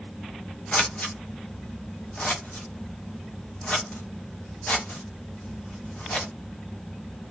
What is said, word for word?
(no speech)